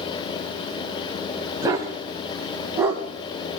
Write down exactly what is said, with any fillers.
(no speech)